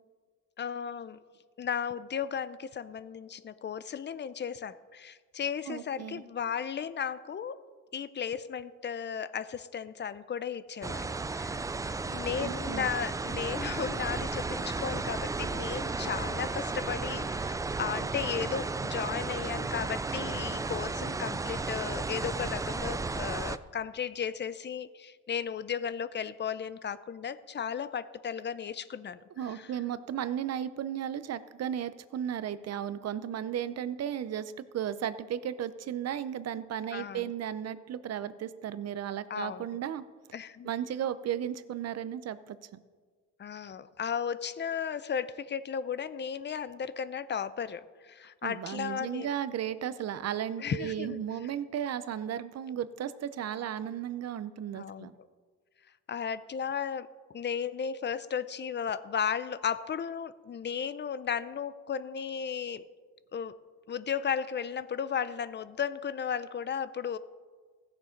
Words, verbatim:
ఆహ్, నా ఉద్యోగానికి సంబంధించిన కోర్సుల్ని నేను చేశాను. ఓకే. చేసేసరికి వాళ్ళే నాకు ఈ ప్లేస్‌మెంట్ అసిస్టెన్స్ అవి కూడా ఇచ్చేవారు. నేను ఓకే. నా నేను నాది చెప్పించుకోవాలి కాబట్టి నేను చాలా కష్టపడి ఆహ్, అంటే ఏదో జాయిన్ అయ్యాను కాబట్టి ఈ కోర్స్‌ని కంప్లీట్ ఏదో ఒక రకంగా ఆహ్, కంప్లీట్ చేసేసి నేను ఉద్యోగంలోకెళ్ళిపోవాలి అని కాకుండా చాలా పట్టుదలగా నేర్చుకున్నాను. ఓకే. మొత్తం అన్ని నైపుణ్యాలు చక్కగా నేర్చుకున్నారైతే. అవును. కొంతమందేంటంటే జస్ట్ కు సర్టిఫికేట్ వచ్చిందా ఇంక దాని ఆ! పనయిపోయింది అన్నట్లు ప్రవర్తిస్తారు. మీరు అలా అవును. కాకుండా మంచిగా ఉపయోగించుకున్నారనే చెప్పొచ్చు. ఆ! ఆ వచ్చిన సర్టిఫికేట్‌లో గూడా నేనే అందరికన్నా టాపర్. అబ్బా! అట్లా నిజంగా నేను గ్రేట్ అసల. అలాంటి మూమెంట్ ఆ సందర్భం గుర్తొస్తే చాలా ఆనందంగా ఉంటుందసల. అవును. అట్లా నేనే ఫస్టొచ్చి వ వాళ్ళు అప్పుడు నేను నన్ను కొన్ని ఉ ఉద్యోగాలకి వెళ్ళినప్పుడు వాళ్ళు నన్ను వద్దనుకున్న వాళ్ళు కూడా అప్పుడు